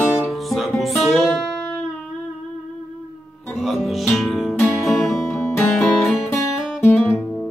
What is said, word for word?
закусок ганаши.